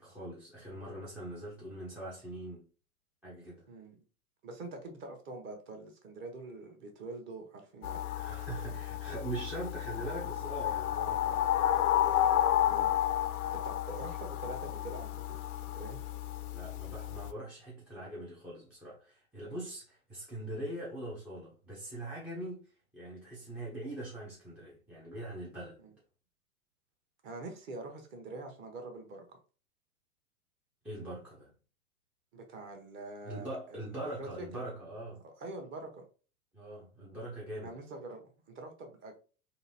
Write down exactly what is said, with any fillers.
خالص. اخر مره مثلا نزلت قول من سبع سنين حاجه كده. مم. بس انت اكيد بتعرف بقى بتوع الاسكندريه دول بيتولدوا عارفين مش شرط خلي بالك بس اه لا ما بح- ما بروحش حته العجمي دي خالص بصراحه. يعني بص اسكندريه اوضه وصاله، بس العجمي يعني تحس ان هي بعيده شويه عن اسكندريه، يعني بعيد عن البلد. انا نفسي اروح اسكندريه عشان اجرب البركه ايه البركه ده؟ بتاع ال الب... الفرايد البركه تشيكن. البركه اه ايوه البركه، اه البركه انا جامد. نفسي اجربه. انت رحت قبل